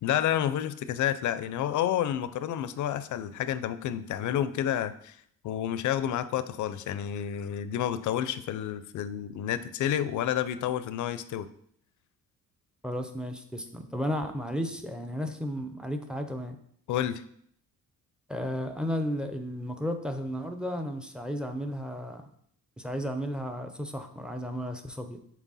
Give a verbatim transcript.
لا لا لا، ما فيهوش افتكاسات، لا يعني هو هو المكرونه المسلوقه اسهل حاجه انت ممكن تعملهم كده، ومش هياخدوا معاك وقت خالص يعني. دي ما بتطولش في ال... في ال... انها تتسلق، ولا ده بيطول في ان هو يستوي. خلاص ماشي تسلم. طب انا معلش يعني هنسلم عليك في حاجه كمان. قول لي. آه انا ال- المكرونه بتاعت النهارده انا مش عايز اعملها، مش عايز اعملها صوص احمر، عايز اعملها صوص ابيض.